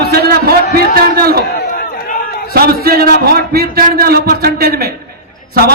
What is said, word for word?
सबसे ज्यादा वोट फिर टर्न दल हो सबसे ज्यादा वोट फिर टर्न दल हो परसेंटेज में।